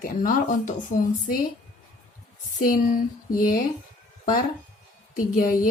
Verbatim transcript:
nol untuk fungsi sin Y per tiga Y